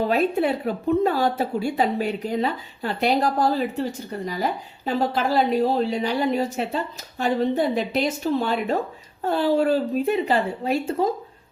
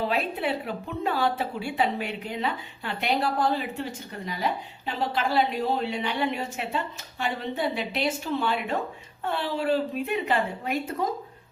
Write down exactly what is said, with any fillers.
வயிற்றுல இருக்கிற புண்ணை ஆற்றக்கூடிய தன்மை இருக்குது. ஏன்னா நான் தேங்காய் பாலும் எடுத்து வச்சுருக்கிறதுனால நம்ம கடலெண்ணெயோ இல்லை நல்லெண்ணெயோ சேர்த்தா அது வந்து அந்த டேஸ்ட்டும் மாறிடும், ஒரு இது இருக்காது, வயிற்றுக்கும்